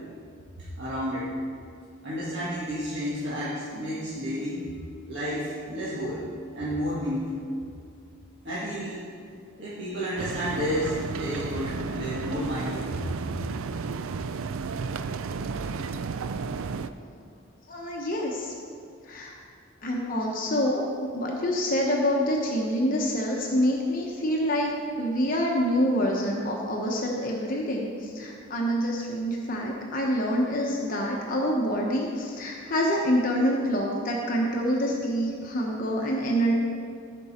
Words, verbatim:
around it. Understanding these strange facts makes daily life less boring and more meaningful. I feel if people understand this, they would live more mindfully. Uh, yes, and also what you said about the changing the cells make me feel like we are a new version of ourselves every day. Another strange fact I learned is that our body has an internal clock that controls the sleep, hunger, and energy